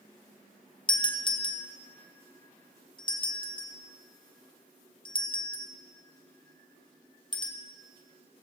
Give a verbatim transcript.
(no speech)